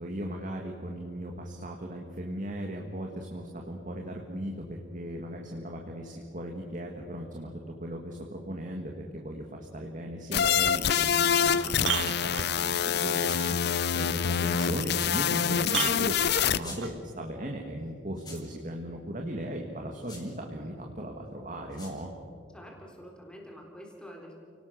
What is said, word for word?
Io magari con il mio passato da infermiere a volte sono stato un po' redarguito perché magari sembrava che avessi il cuore di pietra, però insomma tutto quello che sto proponendo è perché voglio far stare bene sia lei che sta bene, è in un posto dove si prendono cura di lei, fa la sua vita e ogni tanto la va a trovare, no? Certo, assolutamente, ma questo è del